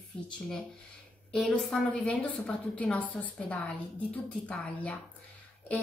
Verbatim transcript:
difficile e lo stanno vivendo soprattutto i nostri ospedali di tutta Italia.